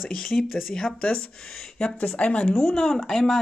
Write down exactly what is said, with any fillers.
Ich liebe das. Ich habe das, ich habe das einmal in Luna und einmal